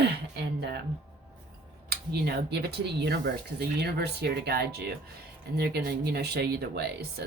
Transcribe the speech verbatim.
and um, you know, give it to the universe, because the universe is here to guide you, and they're gonna, you know, show you the ways. So